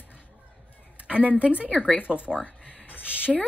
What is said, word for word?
And then things that you're grateful for. Share